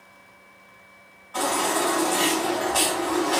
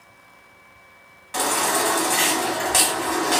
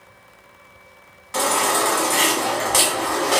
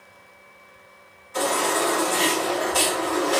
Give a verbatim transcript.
(no speech)